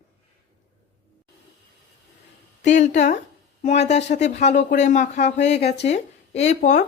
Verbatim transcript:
তেলটা ময়দার সাথে ভালো করে মাখা হয়ে গেছে। এরপর